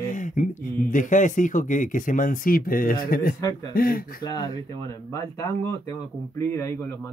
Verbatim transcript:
Y... Dejá a ese hijo que, que se emancipe. Claro, exactamente, claro, viste, bueno, va el tango, tengo que cumplir ahí con los